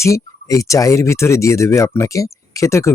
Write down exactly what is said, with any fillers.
মিষ্টি এই চায়ের ভিতরে দিয়ে দেবে আপনাকে, খেতে খুব